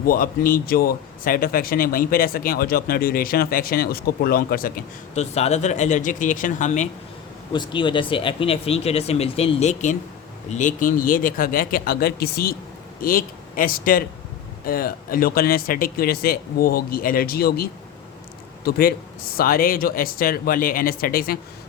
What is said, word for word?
वो अपनी जो साइट ऑफ एक्शन है वहीं पे रह सकें और जो अपना ड्यूरेशन ऑफ एक्शन है उसको प्रोलॉन्ग कर सकें। तो ज़्यादातर एलर्जिक रिएक्शन हमें उसकी वजह से एपिनेफ्रिन की वजह से मिलते हैं, लेकिन लेकिन ये देखा गया कि अगर किसी एक एस्टर लोकल एनेस्थेटिक की वजह से वो होगी एलर्जी होगी तो फिर सारे जो एस्टर वाले एनेस्थेटिक्स हैं